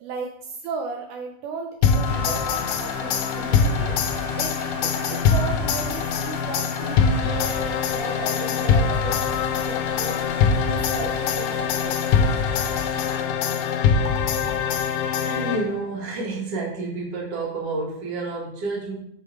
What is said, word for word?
Like, sir, I don't even know if the police is actually there and what they actually You know, exactly. People talk about fear of judgment